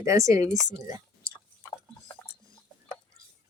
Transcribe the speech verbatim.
Ben seni bismillah.